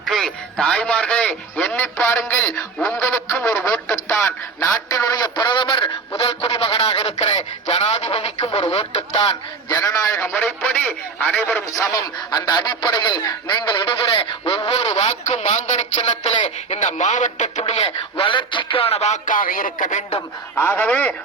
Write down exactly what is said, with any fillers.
தாய்மார்களே, எண்ணி பாருங்கள், உங்களுக்கும் ஒரு ஓட்டுத்தான். நாட்டினுடைய பிரதமர் முதல் குடிமகனாக இருக்கிற ஜனாதிபதிக்கும் ஒரு ஓட்டுத்தான். ஜனநாயக முறைப்படி அனைவரும் சமம். அந்த அடிப்படையில் நீங்கள் இடுகிற ஒவ்வொரு வாக்கும் மாங்கனி சின்னத்திலே இந்த மாவட்டத்துடைய வளர்ச்சிக்கான வாக்காக இருக்க வேண்டும். ஆகவே